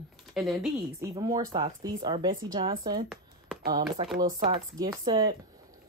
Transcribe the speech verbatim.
And then these, even more socks. These are Betsey Johnson. Um, it's like a little socks gift set.